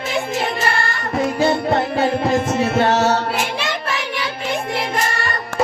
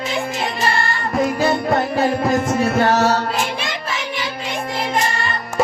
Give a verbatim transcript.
Dengan panggil Krishnendra.